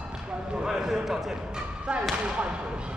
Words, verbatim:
我们是有表现，再次换球。